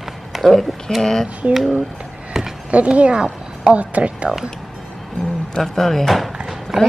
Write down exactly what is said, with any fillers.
Oke, cute. Tadi apa? Oh, turtle. Hmm, turtle ya. Terus?